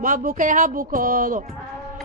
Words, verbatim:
Wa bukay ha bukoro.